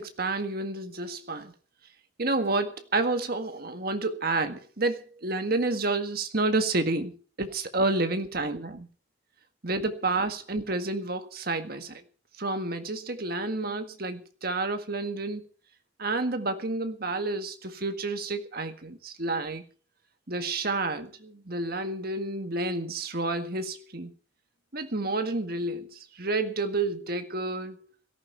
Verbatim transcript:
expand even this, this part. You know what? I've also want to add that London is just not a city; it's a living timeline where the past and present walk side by side. From majestic landmarks like the Tower of London and the Buckingham Palace to futuristic icons like the Shard, the London blends royal history with modern brilliance. Red double decker